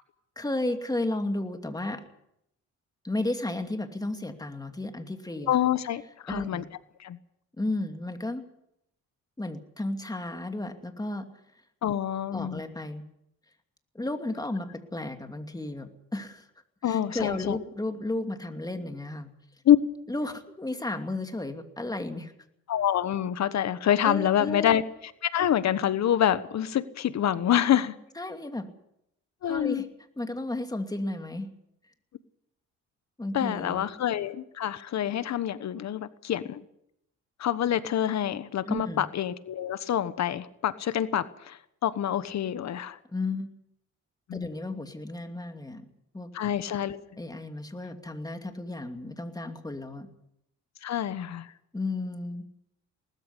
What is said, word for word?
เคย เคยลองดู แต่ว่า ไม่ได้ใช้อันที่แบบที่ต้องเสียตังค์เนาะ ที่อันที่ฟรีอ๋อ อะค่ะ ใช่ เออ ค่ะ เหมือนกัน ๆ อืม มันก็ เหมือนทั้งช้าด้วย แล้วก็ อ๋กรอกอะไรอ ไป รูปมันก็ออกมาแปลก ๆ อะบางทีแบบ อ๋อ เคใยเอาชรู่ ป รูปลูกมาทำเล่น อย่างเงี้ยค่ะ อืม ลูกมี สาม มือเฉย แบบอะไรเนี่ย อ๋อ อืม เข้าใจแล้ว เคยเทำแล้วแบบไม่ได้ ออ ๆ ไม่ได้เหมือนกันค่ะ รูปแบบรู้สึกผิดหวัง มาก ใช่ บางทีแบบ เฮ้ย เออ มันก็ต้องมาให้สมจริงหน่อยไหม? บางแต่ ที แต่ว่าเคย ค่ะ เคยให้ทำอย่างอื่น ก็คือแบบเขียน cover letter ให้ แล้วก็มาปรับอืม เองอีกทีหนึ่ง แล้วส่งไป ปรับ ช่วยกันปรับ ออกมาโอเคอยู่เลยค่ะ อืม แอตื่ม เดี๋ยวนี้แบบ โอ้โฮ ชีวิตง่ายมากเลยอะ พวกใช่ ๆ รู้สึก เอไอมาช่วยแบบทำได้แทบทุกอย่าง ไม่ต้องจ้างคนแล้วอะ ใช่ค่ะ อืม